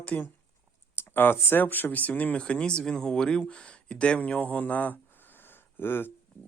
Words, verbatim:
А це вже висівний механізм, він говорив, іде в нього на